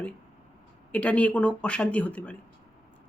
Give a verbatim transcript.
এটা নিয়ে কোনো অশান্তি হতে পারে।